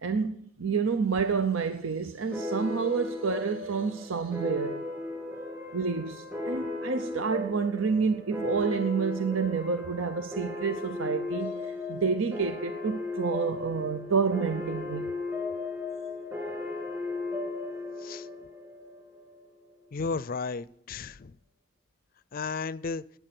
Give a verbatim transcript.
and you know mud on my face, and somehow a squirrel from somewhere lives. And I start wondering it- if all animals in the neighborhood have a secret society dedicated to tro- uh, tormenting me. You're right. And uh,